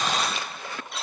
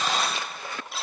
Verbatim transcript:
(no speech)